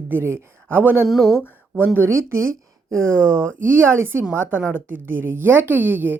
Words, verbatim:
ಇದ್ದೀರಿ, ಅವನನ್ನು ಒಂದು ರೀತಿ ಹೀಯಾಳಿಸಿ ಮಾತನಾಡುತ್ತಿದ್ದೀರಿ. ಯಾಕೆ ಹೀಗೆ?